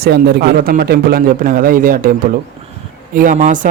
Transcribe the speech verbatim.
అందరికీ పార్వతమ్మ టెంపుల్ అని చెప్పినా కదా, ఇదే ఆ టెంపుల్. ఇక అమావాస్య